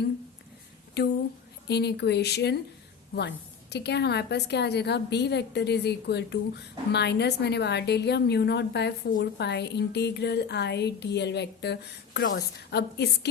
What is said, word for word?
To in equation one. ठीक है, हमारे पास क्या आ जाएगा, B vector is equal to minus, मैंने बाहर ले लिया, mu naught by four pi integral I D L vector cross. अब इसकी